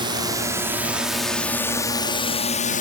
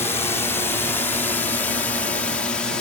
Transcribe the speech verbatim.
(no speech)